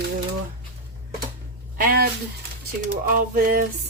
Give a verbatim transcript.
to add to all this